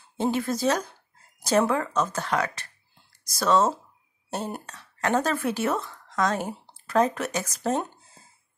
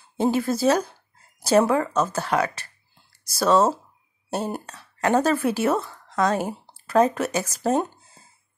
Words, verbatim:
individual chamber of the heart. So in another video I try to explain